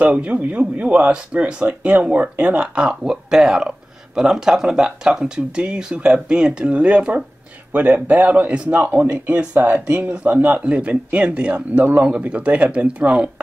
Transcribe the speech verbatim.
So you you you are experiencing an inward and an outward battle. But I'm talking about talking to these who have been delivered, where that battle is not on the inside. Demons are not living in them no longer because they have been thrown